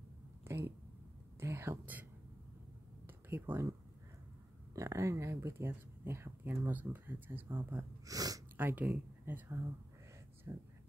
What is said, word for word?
they they helped the people, and I don't know with the others, they help the animals and plants as well, but I do as well. So